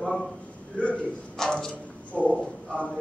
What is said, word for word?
one looking um, for um,